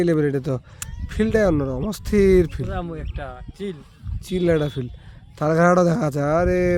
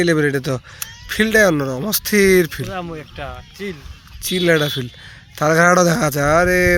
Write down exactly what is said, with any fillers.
level এটা তো ফিল্ডটাই অন্যরকম অস্থির ফিল্ড একটা চিল চিল একটা ফিল্ড তার ঘাড়াটা দেখা আছে আরে